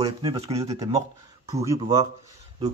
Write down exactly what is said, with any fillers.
les pneus parce que les autres étaient mortes, pourries, on peut voir.